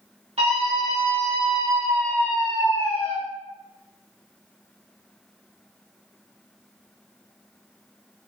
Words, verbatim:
(no speech)